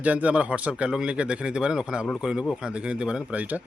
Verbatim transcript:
জানতে আমার WhatsApp catalogue লিঙ্কে দেখে নিতে পারেন, ওখানে আপলোড করে নেবো, ওখানে দেখে নিতে পারেন প্রাইসটা।